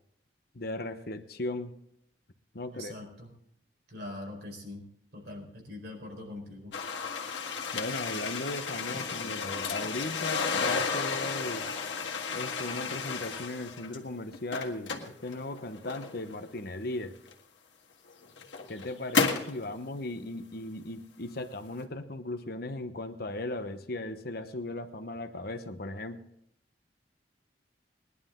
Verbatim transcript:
de reflexión, ¿no crees? Exacto. Claro que sí. Total, estoy de acuerdo contigo. Bueno, hablando de famosos, mira, ahorita va a ser este, una presentación en el centro comercial, este nuevo cantante, Martín Elías. ¿Qué te parece si vamos y, y, y, y y sacamos nuestras conclusiones en cuanto a él, a ver si a él se le ha subido la fama a la cabeza, por ejemplo?